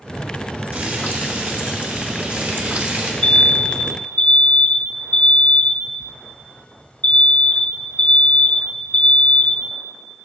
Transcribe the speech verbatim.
(no speech)